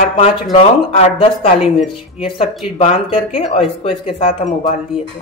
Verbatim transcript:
चार पांच लौंग, आठ दस काली मिर्च, ये सब चीज बांध करके और इसको इसके साथ हम उबाल लिए थे।